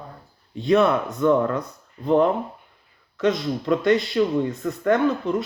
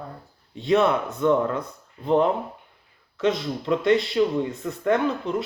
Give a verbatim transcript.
Я зараз вам кажу про те, що ви системно порушуєте